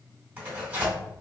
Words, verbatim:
(no speech)